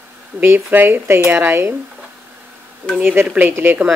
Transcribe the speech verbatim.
Beef fry തയ്യാറായി. ഇനി ഇതൊരു പ്ലേറ്റിലേക്ക് മാറ്റാം.